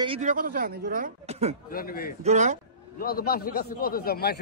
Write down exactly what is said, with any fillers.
এই দুটো কত চান এই জোড়া জোড়া জোড়া তো মাসের কাছে কত চান?